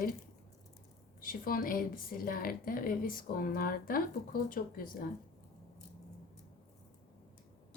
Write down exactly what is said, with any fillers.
şifon elbiselerde ve viskonlarda bu kol çok güzel.